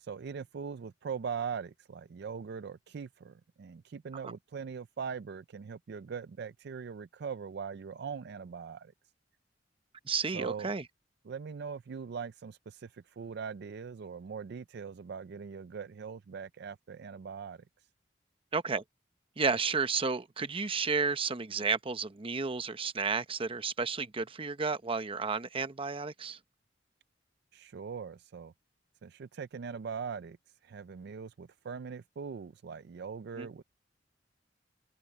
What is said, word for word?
So eating foods with probiotics like yogurt or kefir and keeping up Uh-huh. with plenty of fiber can help your gut bacteria recover while you're on antibiotics. See, So okay. let me know if you'd like some specific food ideas or more details about getting your gut health back after antibiotics. Okay. Yeah, sure. So, could you share some examples of meals or snacks that are especially good for your gut while you're on antibiotics? Sure. So, since you're taking antibiotics, having meals with fermented foods like Mm, yogurt with